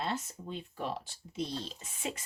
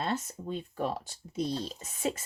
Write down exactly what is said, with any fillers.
We've got the six